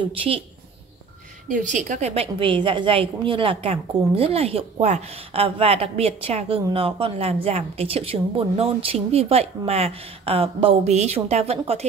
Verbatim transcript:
Điều trị Điều trị các cái bệnh về dạ dày cũng như là cảm cúm rất là hiệu quả, à, và đặc biệt trà gừng nó còn làm giảm cái triệu chứng buồn nôn. Chính vì vậy mà à, bầu bí chúng ta vẫn có thể